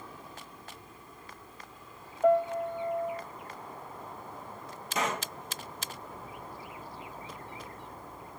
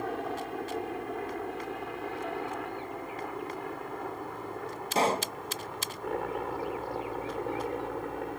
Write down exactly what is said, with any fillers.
(no speech)